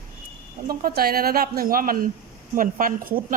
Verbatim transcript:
มันต้องเข้าใจในระดับหนึ่งว่ามันเหมือนฟันคุดนะ